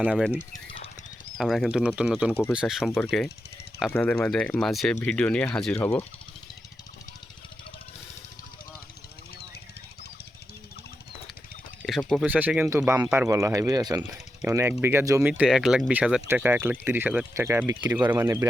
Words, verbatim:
জানাবেন। আমরা কিন্তু নতুন নতুন কপি চাষ সম্পর্কে আপনাদের মাঝে মাঝে ভিডিও নিয়ে হাজির হব। এসব কপি চাষে কিন্তু বাম্পার বলা হয়, বুঝেছেন। যেমন এক বিঘা জমিতে এক লাখ বিশ হাজার টাকা এক লাখ তিরিশ হাজার টাকা বিক্রি করে, মানে